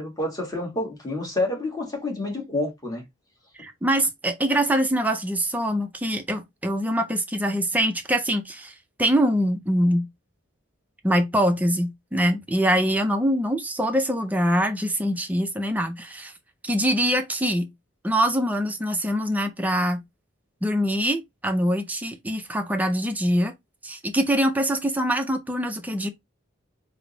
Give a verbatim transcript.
pode sofrer um pouquinho, o cérebro e, consequentemente, o corpo, né? Mas é engraçado esse negócio de sono, que eu, eu vi uma pesquisa recente, porque assim, tem um, um- uma hipótese, né? E aí eu não, não sou desse lugar de cientista nem nada, que diria que nós humanos nascemos, né, para dormir à noite e ficar acordado de dia, e que teriam pessoas que são mais noturnas do que